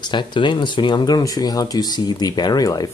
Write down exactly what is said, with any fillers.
Today in this video I'm going to show you how to see the battery life